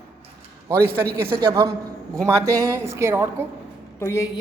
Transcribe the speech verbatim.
और इस तरीके से जब हम घुमाते हैं इसके रॉड को तो ये